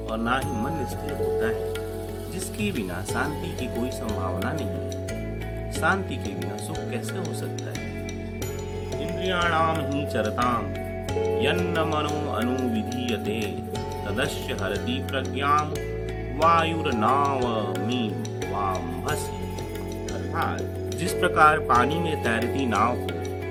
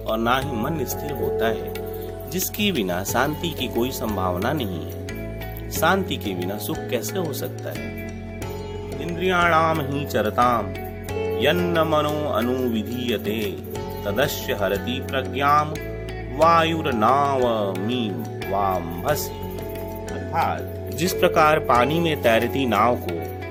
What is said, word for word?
और ना ही मन स्थिर होता है, जिसके बिना शांति की कोई संभावना नहीं है। शांति के बिना सुख कैसे हो सकता है? इंद्रियाणाम ही चरताम यन्न मनो अनुविधीयते तदस्य हरति प्रज्ञाम वायुर्नावमी वाम्भसि। अर्थात जिस प्रकार पानी में तैरती नाव को